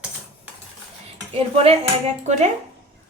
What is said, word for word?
এরপরে এক এক করে